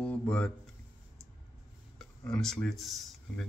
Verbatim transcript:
but honestly it's a bit